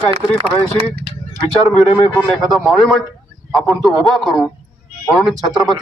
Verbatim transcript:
काहीतरी सगळ्यांशी विचार विनिमय करून एखादा मॉन्युमेंट आपण तो उभा करू म्हणून छत्रपती